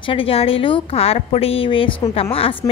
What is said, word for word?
పచ్చడి జాడీలు కారపొడి వేసుకుంటాము ఆ స్మెల్